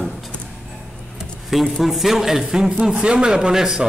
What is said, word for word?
Sin función, el sin función me lo pones solo.